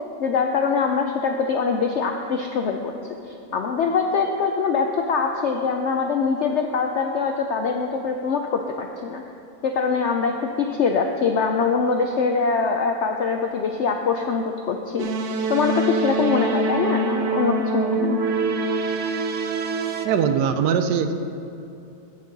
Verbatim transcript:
যে যার কারণে আমরা সেটার প্রতি অনেক বেশি আকৃষ্ট হয়ে পড়ছি। আমাদের হয়তো একটু এখানে ব্যর্থতা আছে যে আমরা আমাদের নিজেদের কালচারকে হয়তো তাদের মতো করে প্রমোট করতে পারছি না, যে কারণে আমরা একটু পিছিয়ে যাচ্ছি বা আমরা অন্য দেশের কালচারের প্রতি বেশি আকর্ষণ বোধ করছি। তোমার কাছে সেরকম মনে হয়, তাই না? অন্য কিছু মনে হয়? হ্যাঁ বন্ধু, আমারও সেই